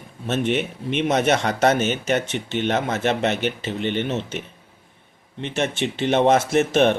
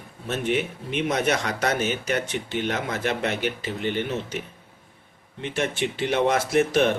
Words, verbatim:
म्हणजे मी माझ्या हाताने त्या चिठ्ठीला माझ्या बॅगेत ठेवलेले नव्हते. मी त्या चिठ्ठीला वाचले तर